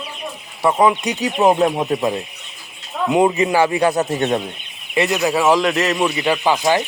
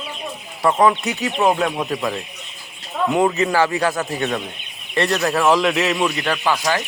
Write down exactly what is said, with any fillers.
তখন কি কি প্রবলেম হতে পারে? মুরগির নাভি খাঁচা থেকে যাবে। এই যে দেখেন অলরেডি এই মুরগিটার পাছায়